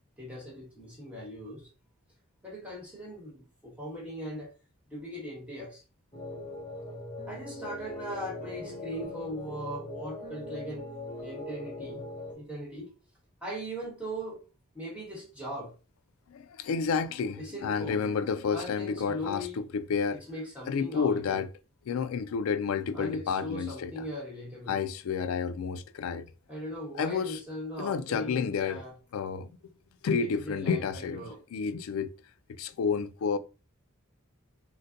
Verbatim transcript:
data set with missing values, but considering formatting and duplicate entails, I just started uh, at my screen for uh, what felt like an eternity. Eternity. I even thought maybe this job Exactly. is in And code, remember the first but time we then got asked to slowly prepare it makes a something report audible that, you know, included multiple and it shows departments' something data. uh, relatable. I swear I almost cried. I don't know I why I was, listened you know, after juggling their uh, uh, three different reading. data I don't sets, know. each with its own quirk